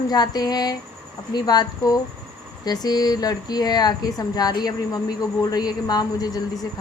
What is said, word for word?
समझाते हैं अपनी बात को। जैसे लड़की है आके समझा रही है अपनी मम्मी को, बोल रही है कि माँ मुझे जल्दी से